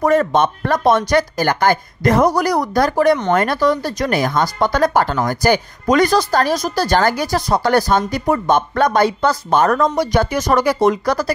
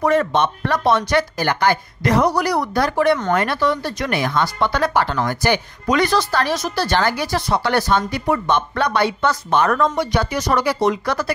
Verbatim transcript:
মোহাম্মদপুরের বাপলা পঞ্চায়েত এলাকায় দেহগুলি উদ্ধার করে ময়নাতদন্তের জন্য হাসপাতালে পাঠানো হয়েছে। পুলিশ ও স্থানীয় সূত্রে জানা গিয়েছে, সকালে শান্তিপুর বাপলা বাইপাস বারো নম্বর জাতীয় সড়কে কলকাতা থেকে